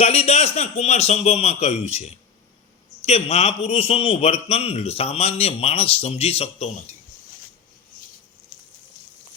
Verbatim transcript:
કાલિદાસના કુમાર સંભવમાં કહ્યું છે કે મહાપુરુષોનું વર્તન સામાન્ય માણસ સમજી શકતો નથી.